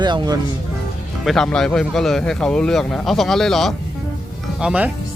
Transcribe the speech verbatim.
เอาเงินไปทำอะไรเพราะมันก็เลยให้เขาเลือกนะเอาสองอันเลยเหรอเอาไหม